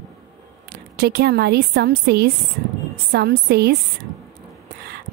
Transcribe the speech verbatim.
trick है हमारी, सम says सम says